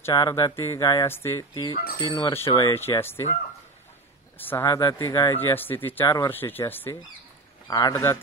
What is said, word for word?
चार दाती गाय असते ती तीन वर्ष वयाची असते, सहा दाती गाय जी असते ती चार वर्षाची असते, आठ दाती